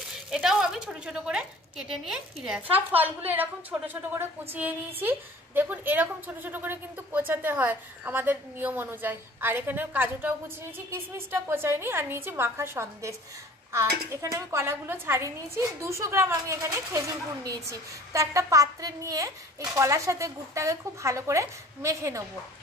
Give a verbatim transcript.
এটাও আমি ছোট ছোট করে কেটে নিয়ে ফিরে আসি। সব ফলগুলো এরকম ছোট ছোট করে কুচিয়ে নিয়েছি। দেখুন এরকম ছোট ছোট করে কিন্তু কোচাতে হয় আমাদের নিয়ম অনুযায়ী। আর এখানে কাজুটাও কুচিয়ে নিয়েছি, কিশমিশটা কোচাইনি, আর নিয়েছি মাখা সন্দেশ। আর এখানে আমি কলাগুলো ছাড়িয়ে নিয়েছি। দুশো গ্রাম আমি এখানে খেজুর গুড় নিয়েছি। তো একটা পাত্রে নিয়ে এই কলার সাথে গুড়টাকে খুব ভালো করে মেখে নেবো।